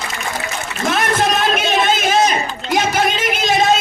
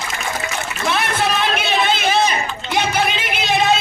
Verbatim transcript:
मान सम्मान की लड़ाई है या पगड़ी की लड़ाई